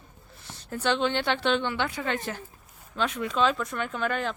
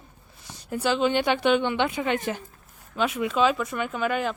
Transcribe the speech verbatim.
Więc ogólnie tak to wygląda. Czekajcie. Masz Mikołaj, potrzymaj kamerę, ja